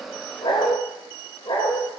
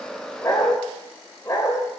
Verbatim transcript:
(no speech)